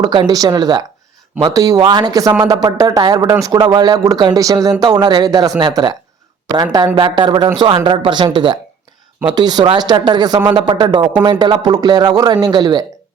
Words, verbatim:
Good condition ಇದೆ ಮತ್ತು ಈ ವಾಹನಕ್ಕೆ ಸಂಬಂಧಪಟ್ಟ ಟೈರ್ ಬಟನ್ಸ್ ಕೂಡ ಒಳ್ಳೆ ಗುಡ್ ಕಂಡೀಷನ್ ಇದೆ ಅಂತ ಓನರ್ ಹೇಳಿದ್ದಾರೆ ಸ್ನೇಹಿತರೆ. Front and back tyre buttons hundred percent ಇದೆ ಮತ್ತು ಈ ಸ್ವರಾಜ್ ಟ್ರ್ಯಾಕ್ಟರ್ಗೆ ಸಂಬಂಧಪಟ್ಟ ಡಾಕ್ಯುಮೆಂಟ್ ಎಲ್ಲ ಫುಲ್ ಕ್ಲಿಯರ್ ಆಗೋ ರನ್ನಿಂಗ್ ಅಲ್ಲಿವೆ.